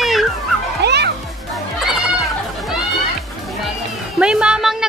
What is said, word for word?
May mamang